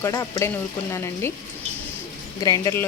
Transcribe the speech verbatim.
కూడా అప్పుడే నూరుకున్నానండి గ్రైండర్లో